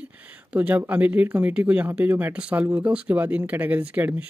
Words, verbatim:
तो जब edit committee को यहाँ पे जो मैटर सॉल्व होगा उसके बाद इन कैटेगरीज के एडमिशन